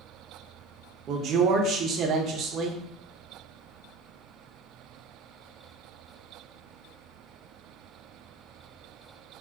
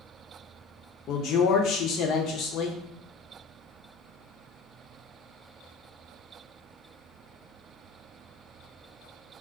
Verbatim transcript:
Well, George, she said anxiously,